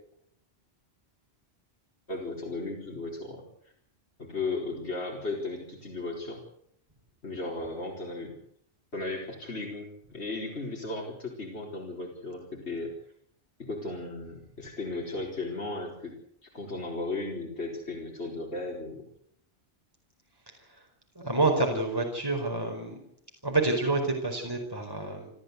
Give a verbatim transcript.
Pas de voiture de luxe ou de voiture euh, un peu haut de gamme. En fait, t'avais tout type de voiture. Mais genre, euh, vraiment, t'en avais, t'en avais pour tous les goûts. Et du coup, je voulais savoir en fait, toi, tes goûts en termes de voiture. Est-ce que t'es, c'est quoi ton, est-ce que t'as une voiture actuellement? Est-ce que tu comptes en avoir une? Ou peut-être que t'as une voiture de rêve? ou- Ah, moi, en termes de voiture, euh, en fait, j'ai toujours été passionné par, euh,